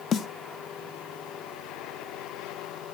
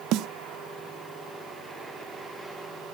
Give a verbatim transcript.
(no speech)